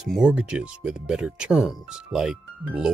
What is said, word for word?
mortgages with better terms, like low